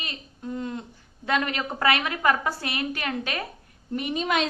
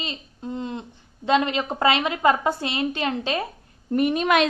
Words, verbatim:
దాని యొక్క primary purpose ఏంటి అంటే మినిమైజ్